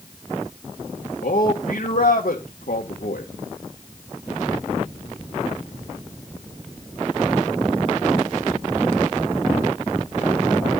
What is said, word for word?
"Oh, Peter Rabbit," called the voice.